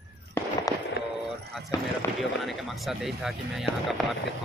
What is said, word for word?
और आज का मेरा वीडियो बनाने का मकसद यही था कि मैं यहाँ का पार्क दिखाऊँ।